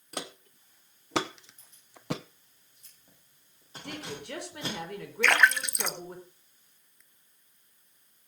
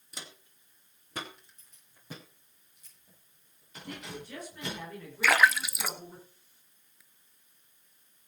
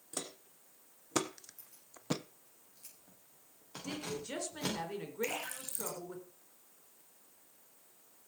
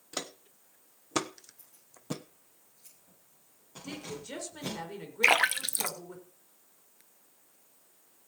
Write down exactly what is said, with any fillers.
Dick had just been having a great deal of trouble with